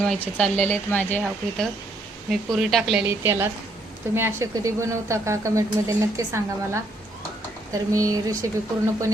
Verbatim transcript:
बनवायचे चाललेले आहेत माझे. हा इथं मी पुरी टाकलेली त्यालाच. तुम्ही असे कधी बनवता का कमेंटमध्ये नक्की सांगा मला. तर मी रेसिपी पूर्णपणे